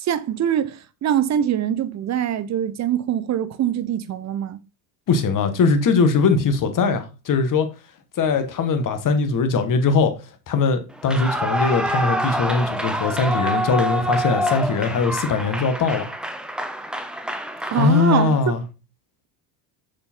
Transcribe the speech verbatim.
现就是让三体人就不再就是监控或者控制地球了吗？不行啊，就是这就是问题所在啊，就是说，在他们把三体组织剿灭之后，他们当时从这个他们的地球人组织和三体人交流中发现，三体人还有四百年就要到了。哦，啊，